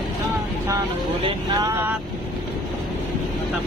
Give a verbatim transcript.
छान छान भोलेनाथ. आता